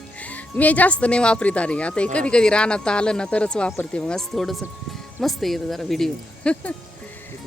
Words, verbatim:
मी जास्त नाही वापरीत अरे आता कधी कधी रानात आलं ना तरच वापरते मग असं थोडंसं मस्त येतं जरा व्हिडिओ